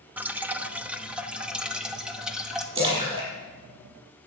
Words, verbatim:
(no speech)